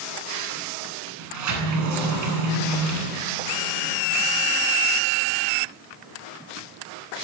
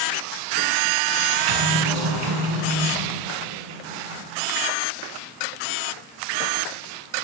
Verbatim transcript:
(no speech)